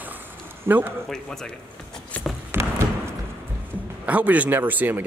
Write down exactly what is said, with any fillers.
Nope. Wait, one second. I hope we just never see him again.